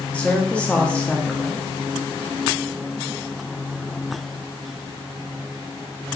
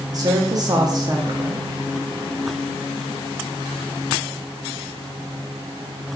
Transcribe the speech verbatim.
Serve the sauce separately.